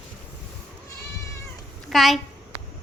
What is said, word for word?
काय